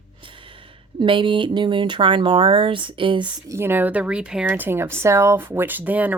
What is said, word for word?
Maybe new moon trine Mars is, you know, the reparenting of self, which then